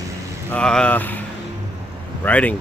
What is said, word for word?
Uh, riding